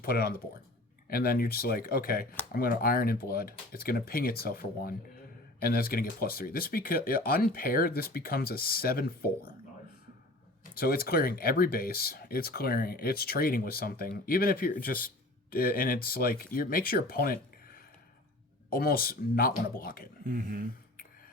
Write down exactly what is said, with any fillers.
put it on the board. And then you're just like, okay, I'm going to Iron and Blood. It's going to ping itself for one, and then it's going to get plus three. This beca- unpaired, this becomes a seven four. So it's clearing every base. It's clearing. It's trading with something. Even if you're just, and it's like, you makes your opponent almost not want to block it. Mm-hmm.